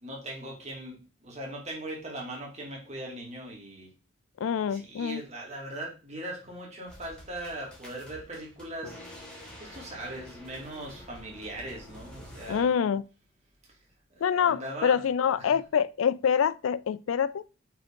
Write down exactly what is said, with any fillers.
no tengo quien, o sea, no tengo ahorita la mano quien me cuida al niño y, y Mm, sí, mm. la, la verdad, vieras cómo hecho me falta poder ver películas, pues tú sabes, menos familiares, ¿no? O sea, Mm. No, no, pero si andaba, no, ajá, espe- espérate, espérate